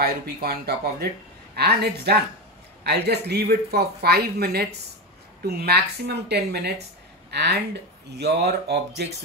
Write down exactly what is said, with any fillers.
five rupee coin on top of it, and it's done. I'll just leave it for five minutes to maximum ten minutes, and your objects